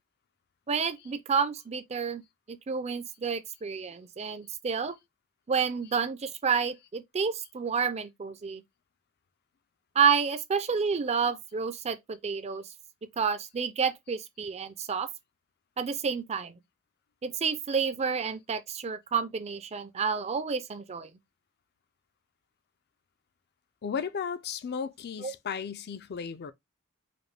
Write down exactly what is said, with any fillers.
When it becomes bitter, it ruins the experience. And still, when done just right, it tastes warm and cozy. I especially love roasted potatoes because they get crispy and soft at the same time. It's a flavor and texture combination I'll always enjoy. What about smoky, spicy flavor?